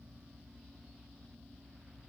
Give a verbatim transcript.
(no speech)